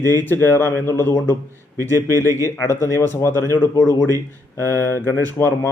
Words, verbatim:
ജയിച്ചു കയറാം എന്നുള്ളത് കൊണ്ടും ബി ജെ പിയിലേക്ക് അടുത്ത നിയമസഭാ തെരഞ്ഞെടുപ്പോടുകൂടി ഗണേഷ് കുമാർ